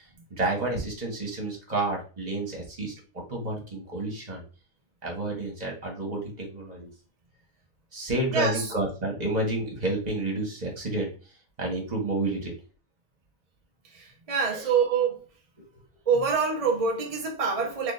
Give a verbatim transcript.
Driver assistance systems, car, lanes assist, auto parking, collision, avoidance, and and robotic technologies. Safe driving Yes. cars are emerging, helping reduce accident and improve mobility. Yeah, so overall robotic is a powerful